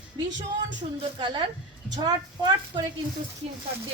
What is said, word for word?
ভীষণ সুন্দর কালার, ঝটপট করে কিন্তু স্ক্রিনশট দিয়ে